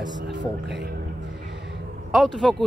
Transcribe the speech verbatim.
four K. Autofocus